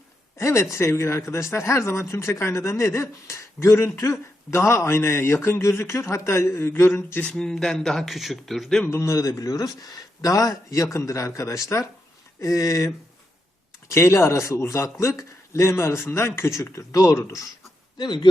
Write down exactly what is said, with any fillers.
Evet sevgili arkadaşlar, her zaman tümsek aynada nedir? Görüntü daha aynaya yakın gözükür. Hatta görüntü cisminden daha küçüktür, değil mi? Bunları da biliyoruz. Daha yakındır arkadaşlar. Ee, K ile arası uzaklık L M arasından küçüktür. Doğrudur. Değil mi?